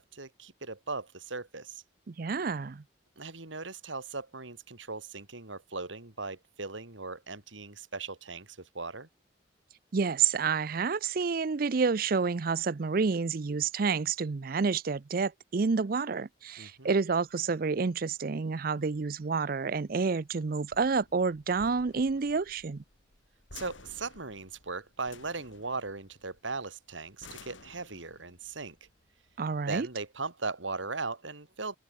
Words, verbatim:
to keep it above the surface. Yeah. Have you noticed how submarines control sinking or floating by filling or emptying special tanks with water? Yes, I have seen videos showing how submarines use tanks to manage their depth in the water. Hmm. It is also so very interesting how they use water and air to move up or down in the ocean. So, submarines work by letting water into their ballast tanks to get heavier and sink. All Then right. they pump that water out and fill